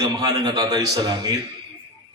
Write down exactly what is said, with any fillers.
Amahan nga Tatay sa langit,